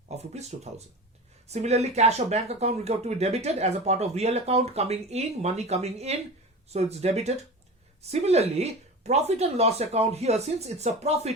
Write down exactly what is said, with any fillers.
of rupees two thousand. Similarly, cash or bank account will got to be debited as a part of real account coming in, money coming in, so it's debited. Similarly, profit and loss account here, since it's a profit,